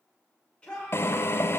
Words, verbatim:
(no speech)